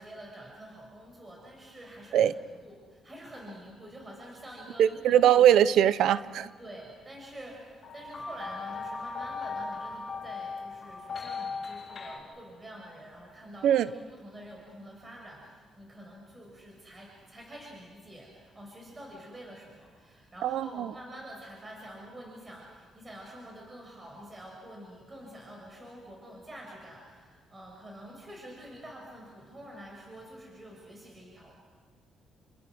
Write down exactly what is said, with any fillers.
为了找一份好工作，但是还是很对。迷糊，还是很迷糊，就好像像一对，个不知道为了学啥。对，但是但是后来呢，就是慢慢的，然后你跟你在就是学校里面接触了各种各样的人，然后看到嗯。不同的人有不同的发展，你可能就是才才开始理解哦，学习到底是为了什么。然后哦。慢慢的才发现，如果你想你想要生活的更好，你想要过你更想要的生活，更有价值感，呃，可能确实对于大部分普通人来说，就是只有学习这一条路。